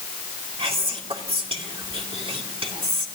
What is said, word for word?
As sequence two, it leaked and